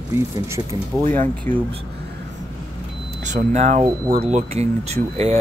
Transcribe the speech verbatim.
beef and chicken bouillon cubes. So now we're looking to add